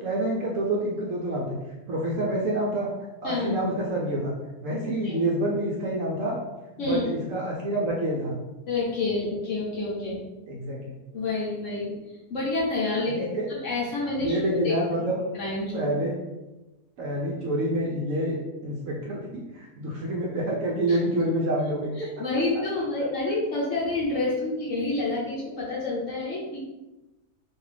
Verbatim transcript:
मैंने इनका दो-दो टीम के दो-दो नाम थे। प्रोफेसर वैसे नाम था, असली हुँ। नाम उसका सर्गियो था। वैसे ही जी। लिस्बन भी इसका ही नाम था, बट हुँ। इसका असली नाम रकेल था। Raquel, okay, okay, okay. Exactly. वही, वही। बढ़िया था यार लेकिन एक मतलब ऐसा मैंने ये शो लेकिन यार देखा मतलब क्राइम शो। पहले पहली चोरी में ये इंस्पेक्टर थी, दूसरी में प्यार करके ये भी चोरी में शामिल हो गई। वही तो वही अरे सबसे ज़्यादा इंटरेस्टिंग तो यही लगा कि इसमें पता चलता है कि